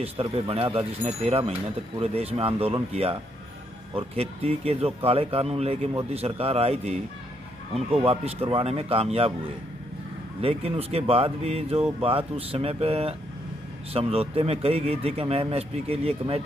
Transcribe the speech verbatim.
स्तर पे बनाया था, जिसने तेरह महीने तक पूरे देश में आंदोलन किया और खेती के जो काले कानून लेके मोदी सरकार आई थी उनको वापस करवाने में कामयाब हुए। लेकिन उसके बाद भी जो बात उस समय पे समझौते में कही गई थी कि एम एस पी के लिए कमेटी